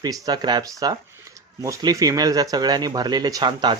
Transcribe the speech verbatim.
फिशचा क्रॅब्सचा mostly females आहेत, सगळ्यांनी भरलेले छान ताजे